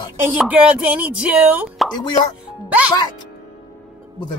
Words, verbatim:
And your girl Danny Jew. And we are back. back.